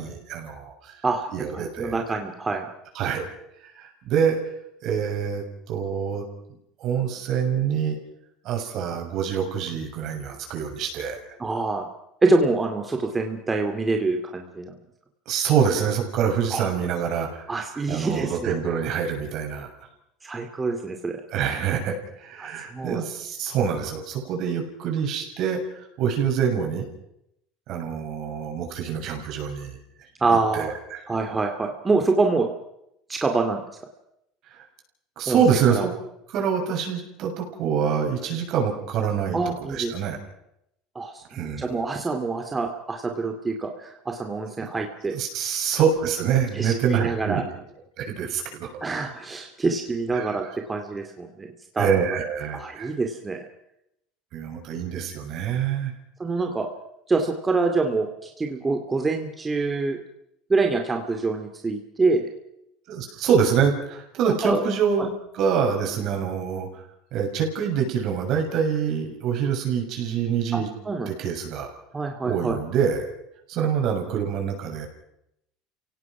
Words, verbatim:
あの、あ、家が出て、の中に、はい。はい。で、えっと、温泉に朝ごじ、ろくじぐらいには着くようにして、ああ。え、じゃあもう、あの、外全体を見れる感じなんですか？そうですね、そこから富士山見ながら、あ、いあの、露いですね。天風呂に入るみたいな。最高ですね、それ。あ、で、そう。そうなんですよ。そこでゆっくりして、お昼前後に、あの、目的のキャンプ場に行って、ああ、はいはいはい。もうそこはもう近場なんですか？温そうですね、そ泉から。っから私行ったとこはいちじかんもかからないとああ、こでしたね。あ、そう。じゃあもううん。朝もう朝朝風呂っていうか、朝の温泉入って、そうですね、寝てない景色見ながら状態ですけど。景色見ながらって感じですもんね、スタートが。えあ、え、いいですね。これがまたいいんですよね。そのなんか、じゃあそっからじゃあもう結局ご午前中ぐらいにはキャンプ場に着いて、そうですね。ただキャンそっから、プ場はい。がですね、あの、え、チェックインできるのがだいたいお昼過ぎいちじ、2あ、時ってそうなんです。ケースがはいはい多いはい。んで、それまであの車ん中で